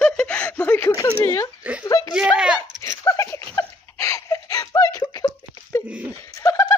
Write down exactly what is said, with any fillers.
Michael, come here. Michael, yeah. Michael, come. Michael, come.